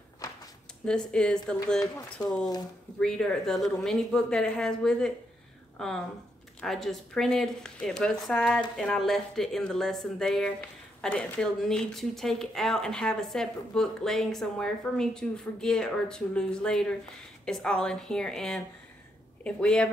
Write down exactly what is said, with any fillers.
This is the little reader, the little mini book that it has with it. Um, I just printed it both sides and I left it in the lesson there. I didn't feel the need to take it out and have a separate book laying somewhere for me to forget or to lose later. It's all in here, and if we ever